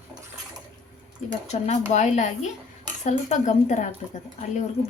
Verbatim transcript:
ಇವಾಗ ಚೆನ್ನಾಗಿ ಬಾಯ್ಲ್ ಆಗಿ ಸ್ವಲ್ಪ ಗಮ್ ಥರ ಆಗಬೇಕದು, ಅಲ್ಲಿವರೆಗೂ